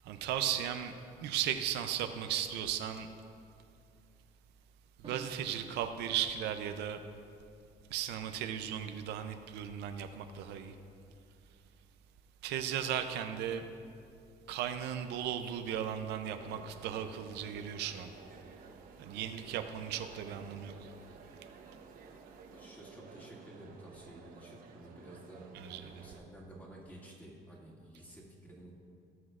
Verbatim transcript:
Hani tavsiyem, yüksek lisans yapmak istiyorsan gazetecilik, halkla ilişkiler ya da sinema, televizyon gibi daha net bir bölümden yapmak daha iyi. Tez yazarken de kaynağın bol olduğu bir alandan yapmak daha akıllıca geliyor şu an. Yani yenilik yapmanın çok da bir anlamı yok. Çok teşekkür ederim tavsiyeler için. Biraz da senden de bana geçti. Hani hissettiklerin